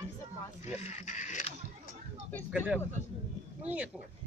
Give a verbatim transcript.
Безопасно. Нет. Когда... Нет, нет.